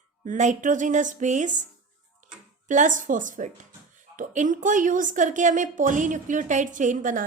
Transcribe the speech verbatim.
Nitrogenous base plus phosphate. तो इनको use करके हमें पॉलीन्यूक्लियोटाइड चेन बनाना